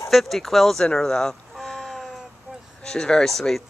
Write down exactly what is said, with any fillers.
fifty quills in her though. She's very sweet.